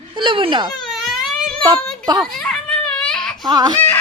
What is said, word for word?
Alam mo na? Papa. Ha?